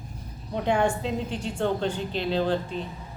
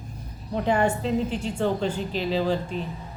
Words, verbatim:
मोठ्या आस्थेने तिची चौकशी केल्यावरती